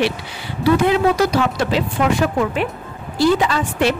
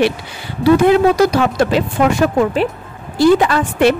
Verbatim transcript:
দুধের মতো ধপধপে ফর্সা করবে। ঈদ আসতে